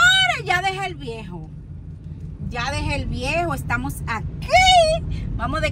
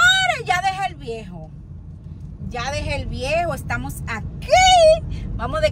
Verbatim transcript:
Ahora ya dejé el viejo. Ya dejé el viejo. Estamos aquí. Vamos de